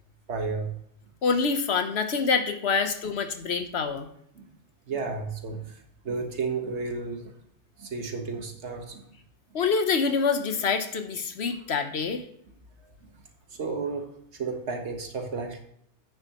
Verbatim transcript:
Fire. Only fun, nothing that requires too much brain power. Yeah, so do you think we'll see shooting stars? Only if the universe decides to be sweet that day. So should I pack extra flash?